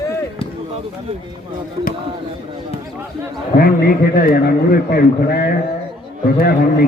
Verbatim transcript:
ਹੁਣ ਨਹੀਂ ਖੇਡਿਆ ਜਾਣਾ, ਮੂਹਰੇ ਭਾਊ ਖੜਾ ਹੈ, ਦੱਸਿਆ ਹੁਣ ਨਹੀਂ